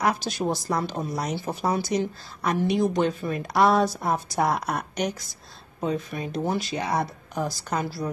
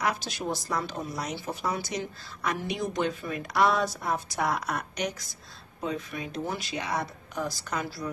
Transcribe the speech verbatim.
after she was slammed online for flaunting a new boyfriend hours after her ex-boyfriend, the one she had a scandal